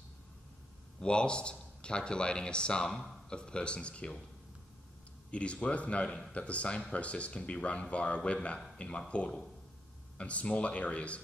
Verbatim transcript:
whilst calculating a sum of persons killed. It is worth noting that the same process can be run via a web map in my portal, and smaller areas